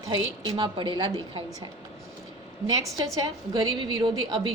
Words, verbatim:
થઈ એમાં પડેલા દેખાય છે. નેક્સ્ટ છે ગરીબી વિરોધી અભિયાન.